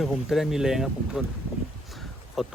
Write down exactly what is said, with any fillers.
ผมจะได้มีแรงครับผมทุกคน